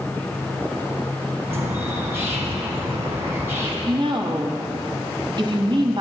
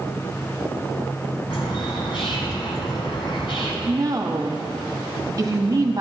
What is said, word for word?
No. If you mean by